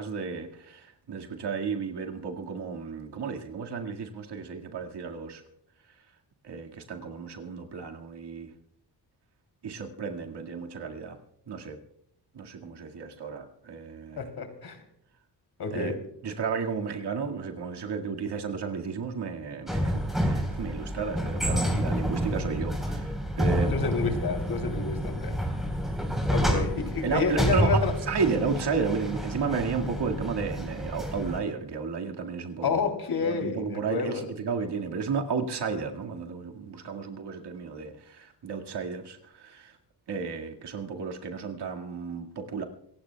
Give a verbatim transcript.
de, de escuchar ahí y ver un poco cómo, cómo le dicen, cómo es el anglicismo este que se dice para decir a los eh, que están como en un segundo plano y, y sorprenden, pero tienen mucha calidad. No sé, no sé cómo se decía esto ahora. Eh, okay. eh, yo esperaba que como mexicano, no sé, como eso que utilizáis tantos anglicismos, me, me, me ilustrara, pero claro, la lingüística soy yo. Eh, tú eres lingüista, tú eres lingüista. Era, era un outsider, outsider. Encima me venía un poco el tema de, de outlier, que outlier también es un poco, okay, un poco por ahí el significado que tiene, pero es un outsider, ¿no? Cuando buscamos un poco ese término de, de outsiders, eh, que son un poco los que no son tan populares.